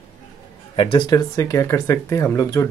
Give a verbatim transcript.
adjuster से क्या कर सकते हैं हम लोग, जो